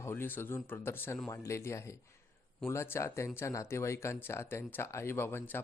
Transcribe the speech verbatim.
बाहुली सजून प्रदर्शन मांडलेली आहे. मुलाच्या, त्यांच्या नातेवाईकांच्या, त्यांच्या आईबाबांच्या